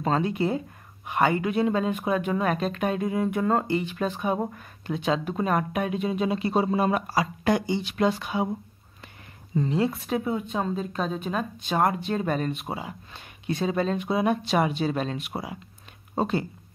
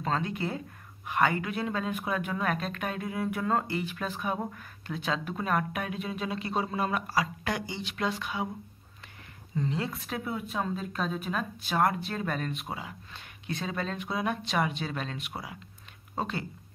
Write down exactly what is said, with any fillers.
বাঁদিকে hydrogen balance করার জন্য এক একটা হাইড্রোজেনের জন্য এইচ প্লাস খাওয়াবো, তাহলে চার দুগুণে আটটা হাইড্রোজেনের জন্য কী করবো না আমরা আটটা এইচ প্লাস খাওয়াবো। নেক্সট স্টেপে হচ্ছে আমাদের কাজ হচ্ছে না চার্জের ব্যালেন্স করা। কিসের ব্যালেন্স করা না চার্জের ব্যালেন্স করা। ওকে,